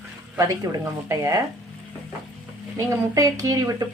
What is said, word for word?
வதக்கி விடுங்க முட்டையை. நீங்கள் முட்டையை கீறி விட்டு